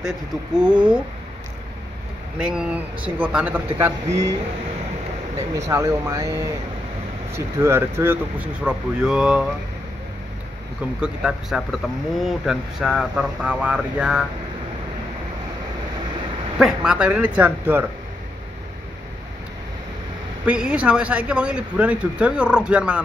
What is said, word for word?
dituku ning sing kotane terdekat di nek misale omahe Sidoarjo ya tuku sing Surabaya. Muga-muga kita bisa bertemu dan bisa tertawar ya. Beh, materi ini jandor. P I sampai saiki wong liburan ning Jogja iki urung doyan mangan.